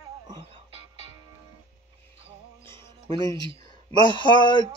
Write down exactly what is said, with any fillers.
When I, my heart